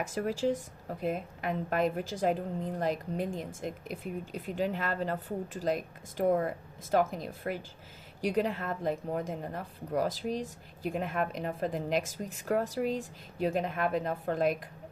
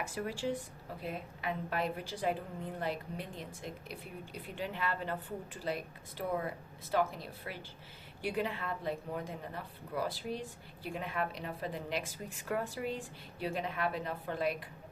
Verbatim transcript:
to riches, okay? And by riches I don't mean like millions. Like if you if you didn't have enough food to like store stock in your fridge, you're gonna have like more than enough groceries. You're gonna have enough for the next week's groceries. You're gonna have enough for like